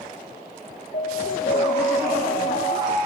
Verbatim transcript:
(no speech)